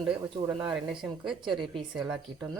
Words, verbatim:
ഉണ്ട്. അപ്പോൾ ചൂടൊന്ന് ആറിയതിന് ശേഷം നമുക്ക് ചെറിയ പീസുകളാക്കിയിട്ടൊന്ന്